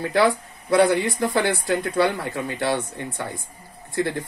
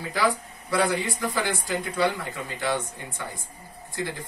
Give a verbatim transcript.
micrometers, whereas a eosinophil is ten to twelve micrometers in size. See the difference.